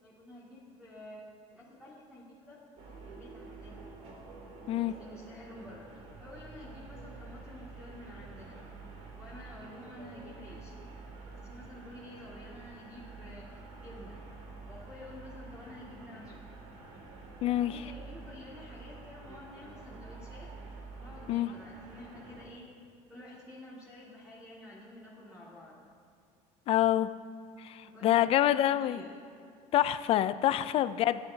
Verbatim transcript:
طيب انا هجيب آه، اسف عليك هنجيب لك البيت عندنا امم ونشتريها من بره. فاقول انا هجيب مثلا طماطم وخيار من عندنا، وانا اقول لهم انا هجيب عيش، بس مثلا تقولي ايه طب انا هجيب آه، جبنه، واخويا يقول مثلا طب انا هجيب لانشون. فنيجي ماشي. جايبين كلنا حاجات كده ونقعد نعمل سندوتشات ونقعد امم ناكل على اساس ان احنا كده ايه، كل واحد فينا مشارك بحاجه يعني وقاعدين بناكل مع بعض. اه، فكنا ده بنعمل جامد حاجات اوي. كتير. تحفة تحفة بجد.